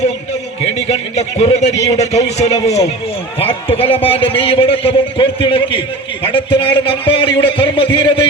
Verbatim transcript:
കെണികണ്ട കുറുതരിയുടെ കൗശലവും കാട്ടുകലമാന്റെ മെയ്വടക്കവും കോർത്തിണക്കി കടത്തനാട് അമ്പാടിയുടെ കർമ്മധീരതയും